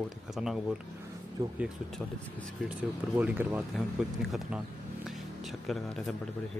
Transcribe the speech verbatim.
बहुत ही खतरनाक बॉल जो कि एक सौ चालीस की स्पीड से ऊपर बॉलिंग करवाते हैं, उनको इतने खतरनाक छक्के लगा रहे थे बड़े बड़े हिट।